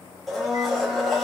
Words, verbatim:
(no speech)